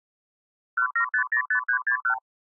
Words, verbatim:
(no speech)